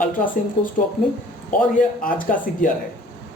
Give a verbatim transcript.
Ultra सेमको stock में, और ये आज का सी पी आर है।